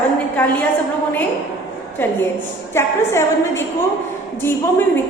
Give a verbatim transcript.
निकाल लिया सब लोगों ने। चलिए चैप्टर सेवन में देखो जीवों में